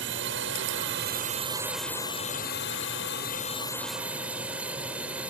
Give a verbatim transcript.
(no speech)